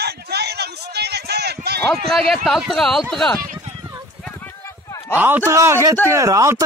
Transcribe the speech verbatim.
Алтыға кетті, алтыға, алтыға. Алтыға кеттіңер, алты.